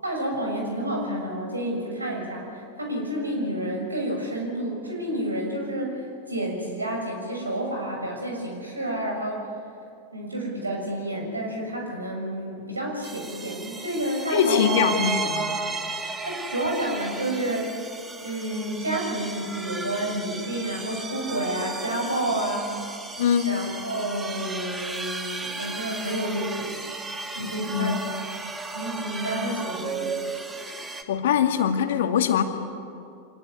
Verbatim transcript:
《大小谎言》挺好看的，我建议你去看一下。它比《致命女人》更有深度，《致命女人》就是剪辑啊、剪辑手法啊、表现形式啊，然后嗯，就是比较惊艳，但是它可能比较浅显。这个剧情讲的是什么？主要讲的就是嗯，家庭有关女性，然后出轨啊、家暴啊，嗯，然后我发现你喜欢看这种，我喜欢